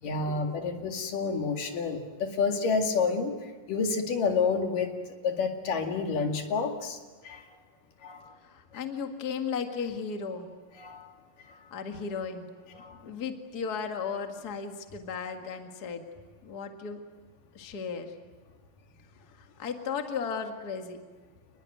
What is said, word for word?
Yeah, but it was so emotional. The first day I saw you, you were sitting alone with that tiny lunchbox. And you came like a hero or a heroine with your oversized bag and said, "What you share?" I thought you are crazy.